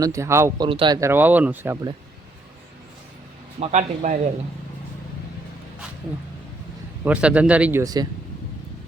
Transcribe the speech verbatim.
નથી હાવ કરું થાય ત્યારે વાવવાનું છે આપણે માં કાર્તિક બહાર રહેલા વરસાદ અંધારી ગયો છે